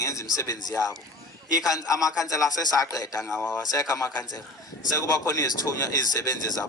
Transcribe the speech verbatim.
ngenza imisebenzi yabo amakhansela asesaqeda ngawo asekho amakhansela sekuba khona izithunywa izisebenzi zabo